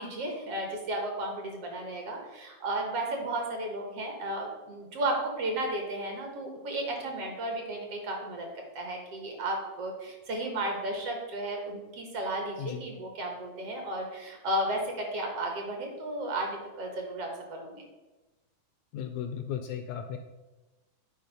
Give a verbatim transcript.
कीजिए अ, जिससे आपका कॉन्फिडेंस बना रहेगा और वैसे बहुत सारे लोग हैं अ, जो आपको प्रेरणा देते हैं ना, तो कोई एक अच्छा मेंटर भी कहीं न कहीं काफ़ी मदद करता है कि आप सही मार्गदर्शक जो है उनकी सलाह लीजिए जी। कि वो क्या बोलते हैं और अ, वैसे करके आप आगे बढ़े तो आज नहीं तो कल ज़रूर आप सफल होंगे। बिल्कुल, बिल्कुल सही कहा आपने।